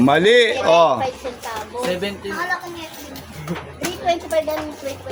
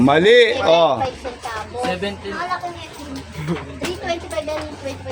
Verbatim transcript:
Mali, oh. seventeen. three twenty-five and twenty-five.